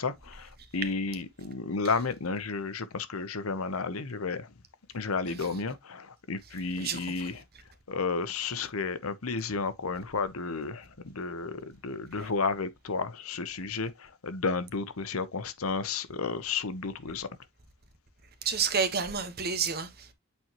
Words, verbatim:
ça. Et là maintenant, je, je pense que je vais m'en aller, je vais, je vais aller dormir. Et puis, euh, ce serait un plaisir encore une fois de, de, de, de voir avec toi ce sujet dans d'autres circonstances, euh, sous d'autres angles. Ce serait également un plaisir.